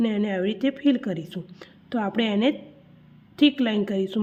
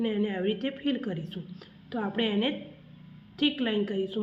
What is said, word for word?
અને એને આવી રીતે ફિલ કરીશું. તો આપણે એને થીક લાઈન કરીશું.